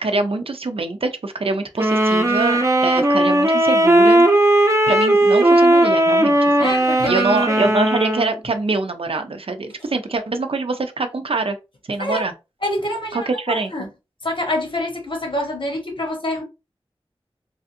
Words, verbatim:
ficaria muito ciumenta, tipo, ficaria muito possessiva, é, ficaria muito insegura. Pra mim, não funcionaria, realmente, assim. E eu não, eu não acharia que, era, que é meu namorado. Eu faria. Tipo assim, porque é a mesma coisa de você ficar com um cara sem namorar. É, é literalmente. Qual que é a diferença? Só que a diferença é que você gosta dele e que pra você é